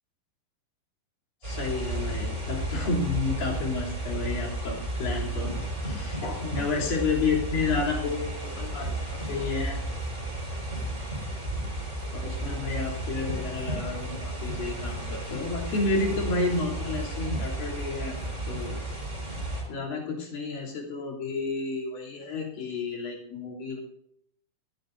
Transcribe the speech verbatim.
सही है भाई, तब तो काफ़ी मस्त है भाई आपका प्लान तो। या वैसे भी अभी इतनी ज़्यादा वो चाहिए है, और उसमें भाई आप पेड़ वगैरह लगा रहे हो, काफ़ी सही काम करते हो। बाकी मेरी तो भाई नॉर्मल ऐसी सैटरडे है, तो ज़्यादा कुछ नहीं है ऐसे तो। अभी वही है कि लाइक मूवी